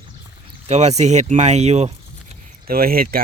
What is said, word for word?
ก็ว่าสิเฮ็ดใหม่อยู่แต่ว่าเฮ็ดกะ